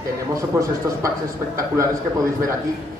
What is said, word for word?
Tenemos pues estos packs espectaculares que podéis ver aquí.